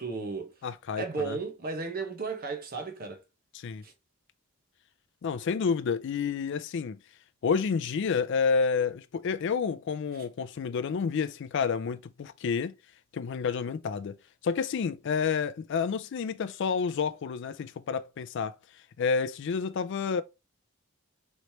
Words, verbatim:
muito... Arcaico, é bom, né? Mas ainda é muito arcaico, sabe, cara? Sim. Não, sem dúvida. E, assim, hoje em dia, é, tipo, eu, eu, como consumidor, eu não vi, assim, cara, muito porquê ter uma realidade aumentada. Só que, assim, é, ela não se limita só aos óculos, né? Se a gente for parar pra pensar. É, esses dias eu tava